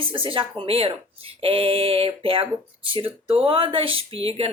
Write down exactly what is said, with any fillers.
se vocês já comeram, é, eu pego, tiro toda a espiga,